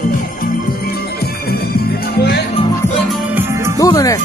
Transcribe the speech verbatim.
どうだね。